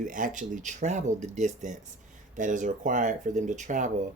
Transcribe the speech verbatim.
to actually travel the distance that is required for them to travel